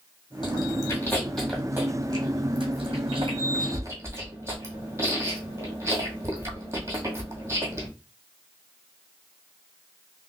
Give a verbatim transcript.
(no speech)